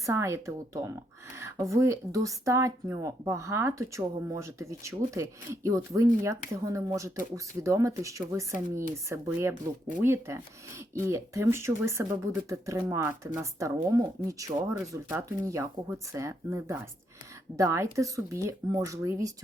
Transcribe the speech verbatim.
саєте у тому. Ви достатньо багато чого можете відчути, і от ви ніяк цього не можете усвідомити, що ви самі себе блокуєте, і тим, що ви себе будете тримати на старому, нічого, результату ніякого це не дасть. Дайте собі можливість